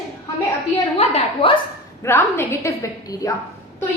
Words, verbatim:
हमें अपीयर हुआ that was gram negative bacteria. तो